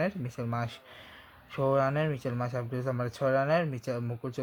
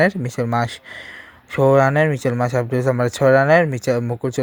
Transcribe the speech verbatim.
Mitchell মাস ষোলো রানের Mitchell মাস out হয়েছে আমরা ছয় রানের মিচেল মুকুল